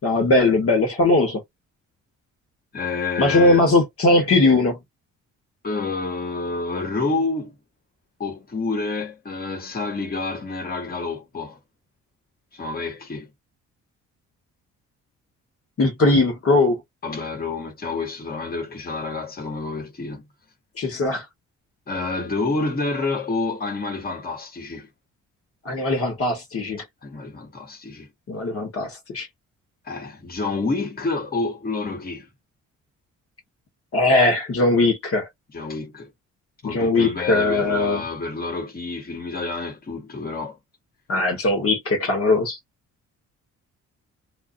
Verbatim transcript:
No, è bello, è bello, è famoso. Ma ce n'è, Eh, ma so- ce n'è più di uno. eh, Raw oppure eh, Sally Gardner al galoppo? Sono vecchi. Il primo, Raw, Vabbè, Raw, mettiamo questo solamente perché c'è una ragazza come copertina. ci sta. Eh, The Order o Animali Fantastici? Animali fantastici, Animali Fantastici. animali fantastici. Eh, John Wick o Loro Key? Eh, John Wick, John Wick. Con John tutto il Wick, bene per, eh, eh, per Loro Key, film italiano e tutto, però. ah, John Wick è clamoroso.